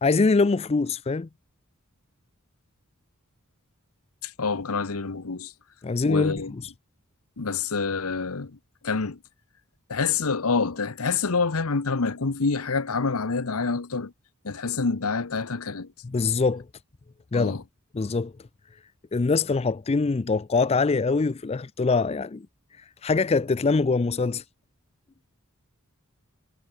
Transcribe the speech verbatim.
عايزين يلموا فلوس، فاهم؟ اه كانوا عايزين يلموا فلوس. عايزين يلموا فلوس. وبس آه، كان تحس اه تحس اللي هو فاهم انت لما يكون في حاجه اتعمل عليها دعايه اكتر، يعني تحس ان الدعايه بتاعتها كانت بالظبط. جدع. اه. بالظبط. الناس كانوا حاطين توقعات عالية قوي، وفي الآخر طلع يعني حاجة كانت تتلم جوه المسلسل.